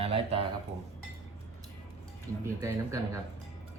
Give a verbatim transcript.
ไล่ตาครับผมกินปีกไก่น้ำกันครับ